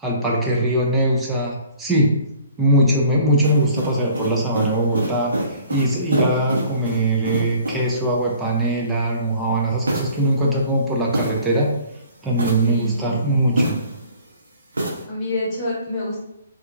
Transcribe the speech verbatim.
al Parque Río Neusa. Sí, mucho me, mucho me gusta pasear por la sabana de Bogotá y s- ir a comer eh, queso, agua de panela, almojábana, esas cosas que uno encuentra como por la carretera, también me gusta mucho. A mí, de hecho, me gusta.